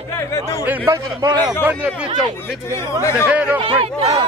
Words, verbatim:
Hey, let's do it. And make it tomorrow. Run that bitch over, nigga. The head up, break.